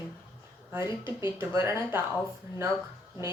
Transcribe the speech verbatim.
हरित पीत वर्णता ऑफ नख